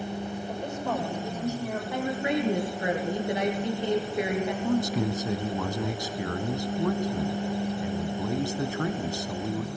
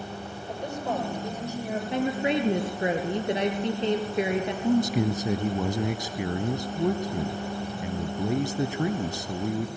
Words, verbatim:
I'm afraid, Miss Brody, that I've behaved very badly. Hornskin said he wasn't experienced workman and would blaze the trees so we would